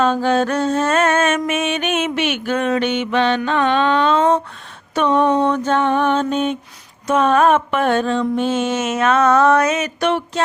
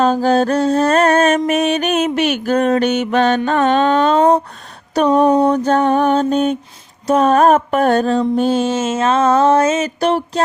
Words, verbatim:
अगर है मेरी बिगड़ी बनाओ तो जाने द्वापर में आए तो क्या